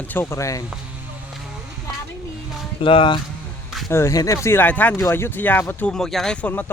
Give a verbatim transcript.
โชคแรงเลยเออเห็น เอฟ ซี หลายท่านอยู่อยุธยาปทุมบอกอยากให้ฝนมาตก